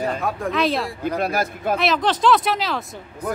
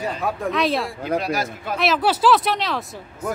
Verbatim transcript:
Aí, ó. Aí, ó. Gostou, seu Nelson?